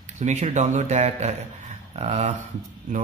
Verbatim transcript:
So make sure to download that uh, uh,